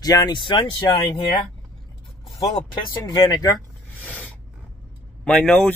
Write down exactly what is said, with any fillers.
Johnny Sunshine here, full of piss and vinegar. My nose